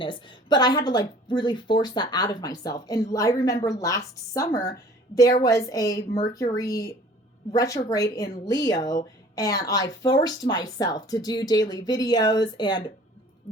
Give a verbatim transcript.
this, but I had to like really force that out of myself. And I remember last summer, there was a Mercury retrograde in Leo, and I forced myself to do daily videos and